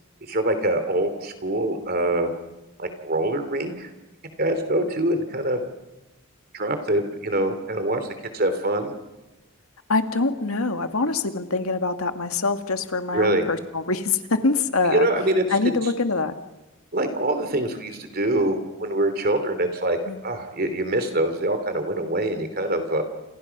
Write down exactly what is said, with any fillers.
Is there like a old school, uh, like roller rink you guys go to and kind of drop the, you know, kind of watch the kids have fun? I don't know. I've honestly been thinking about that myself just for my own Really? personal reasons. You Uh, know, I mean, it's I need to it's look into that. like all the things we used to do when we were children. It's like, Mm. ah, you, you miss those. They all kind of went away, and you kind of uh,